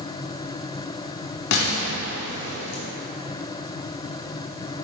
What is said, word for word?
(no speech)